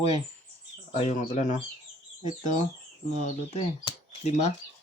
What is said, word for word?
Uy, ayaw nga pala, no? Ito, nalo to eh. Di ba?